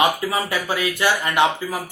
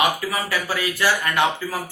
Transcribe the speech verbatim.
optimum temperature and optimum